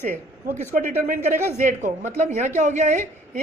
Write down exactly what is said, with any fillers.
से, वो किसको डिटरमाइन करेगा, जेड को। मतलब यहाँ क्या हो गया है,